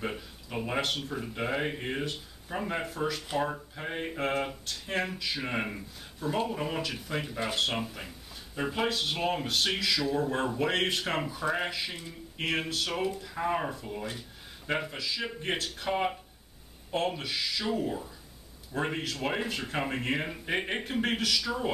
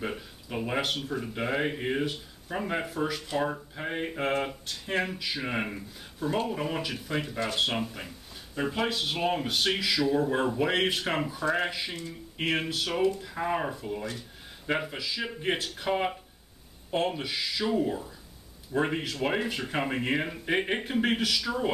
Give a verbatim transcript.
But the lesson for today is, from that first part, pay attention. For a moment, I want you to think about something. There are places along the seashore where waves come crashing in so powerfully that if a ship gets caught on the shore where these waves are coming in, it, it can be destroyed.